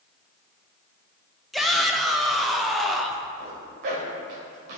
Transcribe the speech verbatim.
Get off!